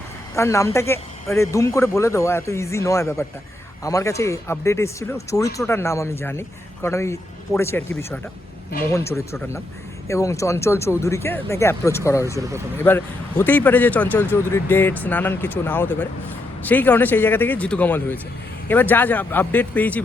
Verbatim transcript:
তার নামটাকে আরে দুম করে বলে দেওয়া এত ইজি নয় ব্যাপারটা। আমার কাছে আপডেট এসেছিলো, চরিত্রটার নাম আমি জানি কারণ আমি পড়েছি আর কি বিষয়টা, মোহন চরিত্রটার নাম, এবং চঞ্চল চৌধুরীকে নাকি অ্যাপ্রোচ করা হয়েছিল প্রথমে। এবার হতেই পারে যে চঞ্চল চৌধুরীর ডেটস নানান কিছু না হতে পারে, সেই কারণে সেই জায়গা থেকে জিতু কামাল হয়েছে। এবার যা যা আপডেট পেয়েছি